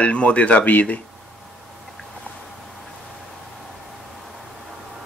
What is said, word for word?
Salmo de Davide.